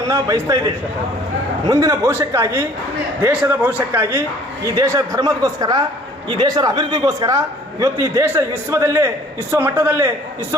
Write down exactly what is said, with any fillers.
ಬಯಸ್ತಾ ಇದೆ. ಮುಂದಿನ ಭವಿಷ್ಯಕ್ಕಾಗಿ, ದೇಶದ ಭವಿಷ್ಯಕ್ಕಾಗಿ, ಈ ದೇಶದ ಧರ್ಮದಗೋಸ್ಕರ, ಈ ದೇಶದ ಅಭಿವೃದ್ಧಿಗೋಸ್ಕರ ಇವತ್ತು ಈ ದೇಶ ವಿಶ್ವದಲ್ಲೇ ವಿಶ್ವ ಮಟ್ಟದಲ್ಲೇ ವಿಶ್ವ